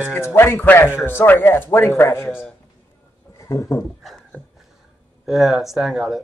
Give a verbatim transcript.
It's, it's Wedding Crashers. Sorry, yeah, it's Wedding Crashers. Yeah, Stan got it.